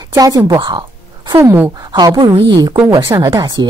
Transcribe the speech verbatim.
家境不好，父母好不容易供我上了大学，